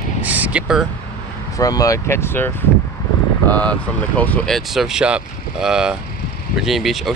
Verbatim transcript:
Skipper from uh, Catch Surf, uh, from the Coastal Edge Surf Shop, uh, Virginia Beach.